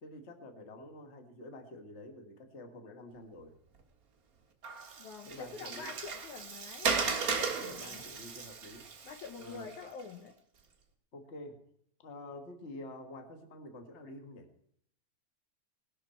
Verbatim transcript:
Thế thì chắc là phải đóng hai triệu rưỡi ba triệu gì đấy, bởi vì cáp treo không đã năm trăm rồi. Vâng, thế cứ đóng ba triệu thoải mái. ba triệu một người chắc là ổn đấy. Ok. À, thế thì uh, ngoài Festival mình còn chỗ nào đi không nhỉ?